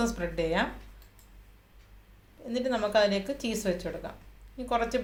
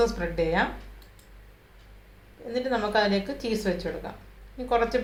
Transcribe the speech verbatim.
Spread ചെയ്യാം. എന്നിട്ട് നമുക്ക് അതിലേക്ക് ചീസ് വെച്ച് കൊടുക്കാം. ഇനി കുറച്ച്